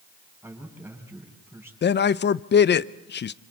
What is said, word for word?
I looked after it first. Then I forbid it. She's